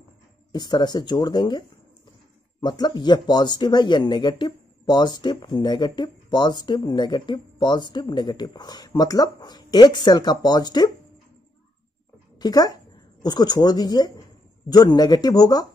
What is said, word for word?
इस तरह से जोड़ देंगे, मतलब यह पॉजिटिव है, यह negative, positive negative, positive negative, positive negative, मतलब एक सेल का पॉजिटिव, ठीक है, उसको छोड़ दीजिए, जो नेगेटिव होगा